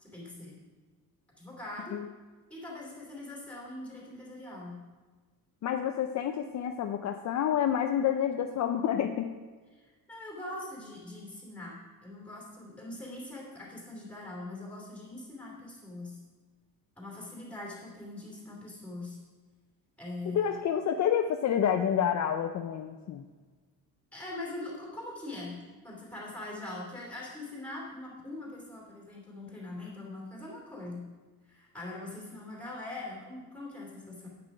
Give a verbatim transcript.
Você tem que ser advogado e talvez especialização em direito empresarial. Mas você sente, assim, essa vocação ou é mais um desejo da sua mãe? Não, eu gosto de, de ensinar. Eu não gosto, eu não sei nem se é a questão de dar aula, mas eu gosto de ensinar pessoas. É uma facilidade que eu tenho de ensinar pessoas. É... Eu acho que você teria facilidade em dar aula também, assim. É, mas eu, como que é quando você está na sala de aula? Porque eu acho que ensinar uma, uma pessoa, por exemplo, num treinamento, alguma coisa, é uma coisa. Agora você ensinar uma galera, como, como que é a sensação?